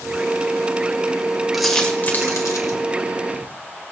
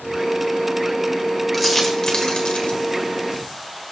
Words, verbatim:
(no speech)